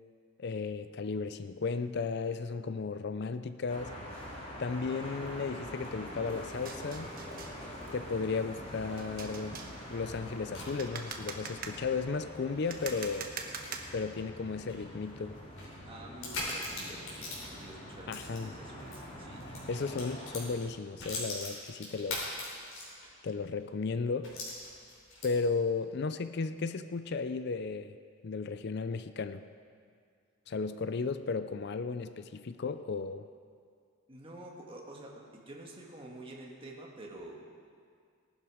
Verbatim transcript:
eh, Calibre cincuenta, esas son como románticas. También me dijiste que te gustaba la salsa, te podría gustar Los Ángeles Azules, no sé si los has escuchado, es más cumbia, pero, pero tiene como ese ritmito. Ajá. Esos son, son buenísimos, ¿eh? La verdad que sí te los, te los recomiendo. Pero no sé, ¿qué, qué se escucha ahí de, del regional mexicano? O sea, los corridos, pero como algo en específico o... No, o o sea, yo no estoy como muy en el tema, pero